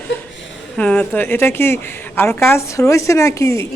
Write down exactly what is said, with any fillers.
হ্যাঁ, তো এটা কি আরো কাজ রয়েছে নাকি?